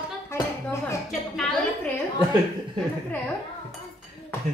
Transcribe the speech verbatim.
Cetak kali, Bro.